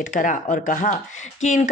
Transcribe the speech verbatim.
करा और कहा कि इनका